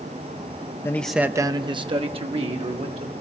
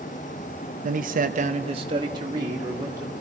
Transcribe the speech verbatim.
Then he sat down in his study to read, or went to